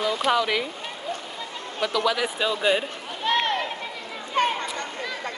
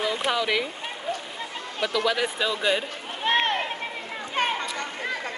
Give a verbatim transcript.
A little cloudy, but the weather's still good.